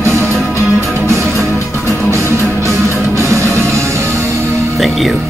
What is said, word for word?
Thank you.